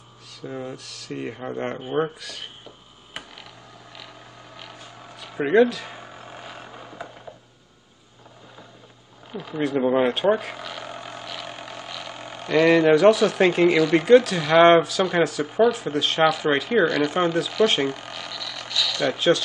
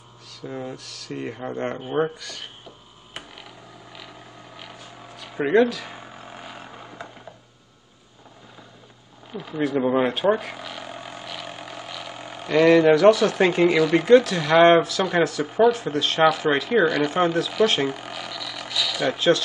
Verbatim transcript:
So let's see how that works. It's pretty good. Reasonable amount of torque. And I was also thinking it would be good to have some kind of support for this shaft right here, and I found this bushing that just